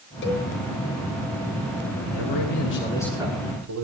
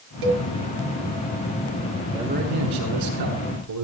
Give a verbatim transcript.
Never again shall this cup